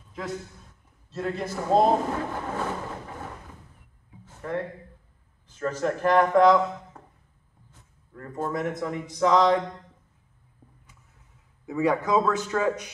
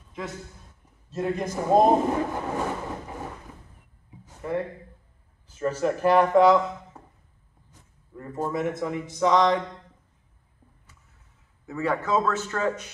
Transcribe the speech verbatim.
Just get against the wall. Okay? Stretch that calf out. Three or four minutes on each side. Then we got cobra stretch.